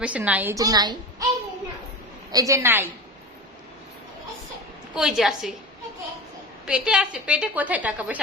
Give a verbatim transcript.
বেশি নাই, এই যে নাই, এই যে নাই, কই যে আসে পেটে আছে, পেটে কোথায় টাকা পয়সা